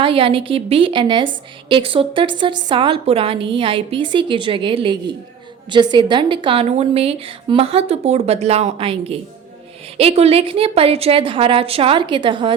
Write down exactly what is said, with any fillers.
यानी कि B N S एक सौ तिरसठ साल पुरानी आई पी सी की जगह लेगी, जिससे दंड कानून में महत्वपूर्ण बदलाव आएंगे। एक उल्लेखनीय परिचय धारा चार के तहत